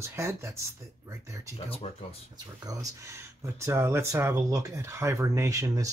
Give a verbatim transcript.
head. That's the, right there, Tico. That's where it goes. That's where it goes. But uh, let's have a look at hibernation. This